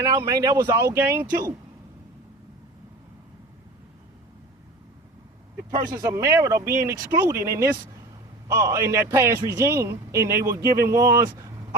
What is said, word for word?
out, man, that was all game too. The persons of merit are being excluded in this, uh, in that past regime, and they were giving ones